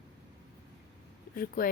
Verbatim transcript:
required